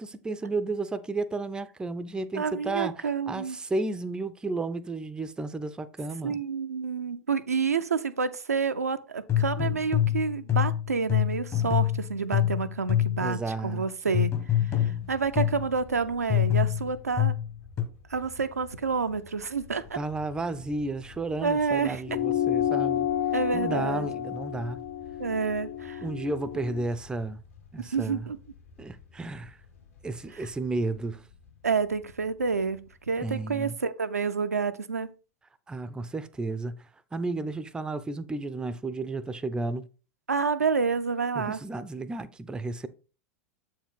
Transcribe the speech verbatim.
Você pensa, meu Deus, eu só queria estar na minha cama. De repente A você minha está a cama. seis mil quilômetros de distância da sua cama. Sim, por e isso, assim, pode ser o a cama é meio que bater, né, meio sorte, assim, de bater uma cama que bate com Exato. você. Aí vai que a cama do hotel não é, e a sua tá a não sei quantos quilômetros. Tá lá vazia, chorando de saudade de É, você, sabe? é Não dá, verdade. amiga, não dá. É. Um dia eu vou perder essa, essa, esse, esse medo. É, tem que perder, porque tem que Tem. conhecer também os lugares, né. Ah, com certeza. Amiga, deixa eu te falar, eu fiz um pedido no iFood, ele já tá chegando. Ah, beleza, vai Vou lá. precisar desligar aqui para receber.